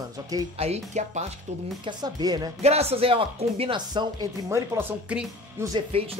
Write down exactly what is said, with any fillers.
anos, ok? Aí que é a parte que todo mundo quer saber, né? Graças a uma combinação entre manipulação Kree e os efeitos